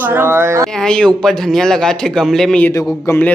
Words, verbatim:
यहाँ ये ऊपर धनिया लगा थे गमले में, ये देखो गमले